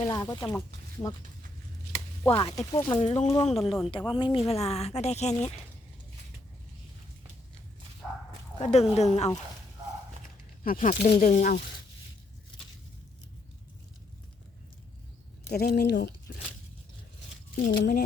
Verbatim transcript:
เวลาก็จะมามากวาดไอ้พวกมันร่วงๆหล่นๆแต่ว่าไม่มีเวลาก็ได้แค่นี้ก็ดึงดึงเอาหักหักดึงดึงเอาจะได้ไม่ลุกนี่เราไม่ได้